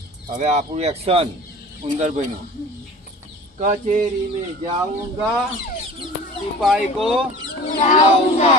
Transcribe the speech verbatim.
હવે આપણું એક્શન ઉંદરભાઈનું. કચેરી મેં જાઉંગા, સિપાही को बुलाऊंगा.